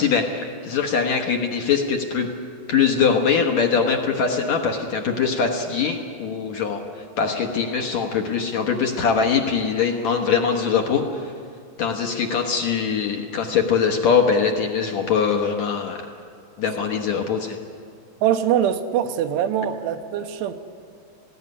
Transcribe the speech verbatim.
Ben, c'est sûr que ça vient avec les bénéfices que tu peux plus dormir, ben dormir plus facilement parce que tu es un peu plus fatigué ou genre parce que tes muscles sont un peu plus, ils ont un peu plus travaillé puis là ils demandent vraiment du repos. Tandis que quand tu quand tu fais pas de sport, ben là tes muscles vont pas vraiment demander du repos, tu sais. Franchement, le sport, c'est vraiment la seule chose